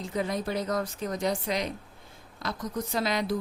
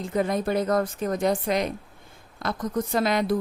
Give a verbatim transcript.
करना ही पड़ेगा। उसकी वजह से आपको कुछ समय दूर